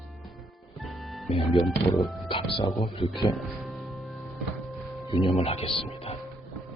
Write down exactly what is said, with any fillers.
면포를 감싸고 이렇게 유념을 하겠습니다.